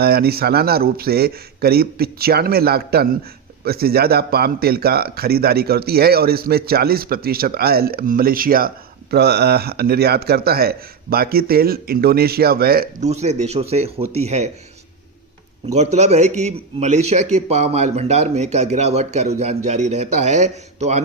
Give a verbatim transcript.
यानी सालाना रूप से करीब पचानवे लाख टन से ज़्यादा पाम तेल का खरीदारी करती है और इसमें चालीस प्रतिशत ऑयल मलेशिया निर्यात करता है। बाकी तेल इंडोनेशिया व दूसरे देशों से होती है। गौरतलब है कि मलेशिया के पाम ऑयल भंडार में का गिरावट का रुझान जारी रहता है। तो